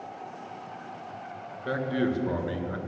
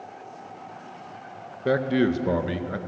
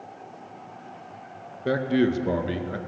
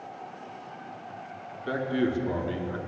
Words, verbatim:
Fact is, Bobby, I